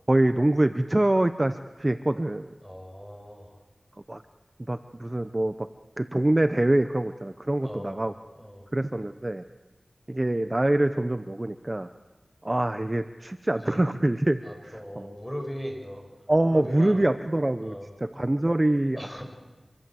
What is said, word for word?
거의 농구에 미쳐 있다시피 했거든. 어, 어, 막, 막 무슨 뭐 막 그 동네 대회 그런 거 있잖아. 그런 어, 것도 나가고 어, 그랬었는데 이게 나이를 점점 먹으니까 아 이게 쉽지 않더라고 이게. 아, 어, 무릎이, 어, 어 무릎이 무릎이, 아프더라고. 진짜 어, 관절이